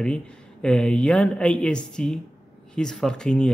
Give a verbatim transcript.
یان ئەی ئێس تی هیچ فەرقی نییە